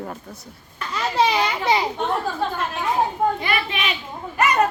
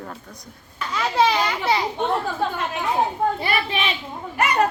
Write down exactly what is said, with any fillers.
করতেছে।